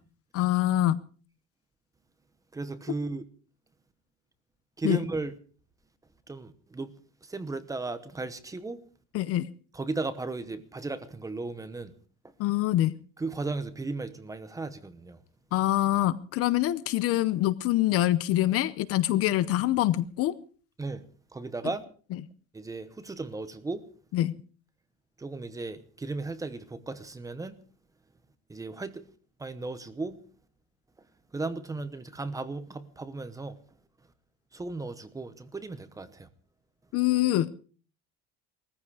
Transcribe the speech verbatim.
아. 그래서 그 네. 기름을 좀 높, 센 불에다가 좀 가열시키고 예, 예. 거기다가 바로 이제 바지락 같은 걸 넣으면은 아, 네. 그 과정에서 비린맛이 좀 많이 사라지거든요. 아, 그러면은 기름, 높은 열 기름에 일단 조개를 다 한 번 볶고, 네. 그- 거기다가 네, 이제 후추 좀 넣어주고 네. 조금 이제 기름이 살짝 이제 볶아졌으면은 이제 화이트 와인 넣어주고 그 다음부터는 좀 이제 간 봐보, 가- 봐보면서 소금 넣어주고 좀 끓이면 될 것 같아요. 그,